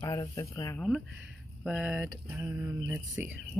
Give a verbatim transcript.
out of the ground. But um, let's see.